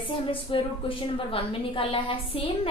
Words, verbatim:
जैसे हमने square root question number one में निकाला है, सेम